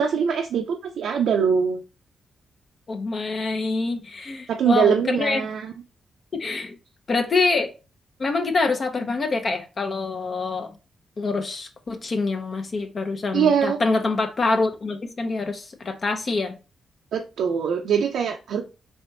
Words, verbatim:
kelas lima S D pun masih ada loh. Oh my. Saking wow, dalamnya. Keren. Berarti memang kita harus sabar banget ya Kak ya kalau ngurus kucing yang masih barusan iya. datang ke tempat baru, otomatis kan dia harus adaptasi ya. Betul. Jadi kayak